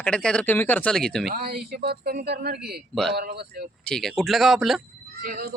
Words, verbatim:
आकड्यात काय तर कमी खर्चाला की तुम्ही हिशोबात कमी करणार की बरं ठीक आहे. कुठलं गाव आपलं?